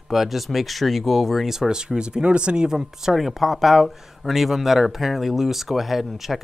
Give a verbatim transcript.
but just make sure you go over any sort of screws. If you notice any of them starting to pop out or any of them that are apparently loose, go ahead and check